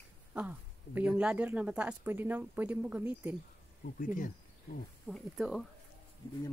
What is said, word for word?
Ah, o yung ladder na mataas, pwede, na, pwede mo gamitin. Oh, pwede yan. Oh. Oh, ito oh. Hindi niya